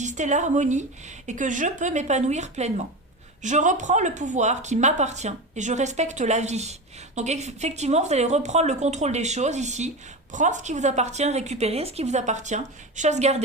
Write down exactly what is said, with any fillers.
exister l'harmonie et que je peux m'épanouir pleinement. Je reprends le pouvoir qui m'appartient et je respecte la vie. Donc effectivement, vous allez reprendre le contrôle des choses ici, prendre ce qui vous appartient, récupérer ce qui vous appartient, chasse gardée.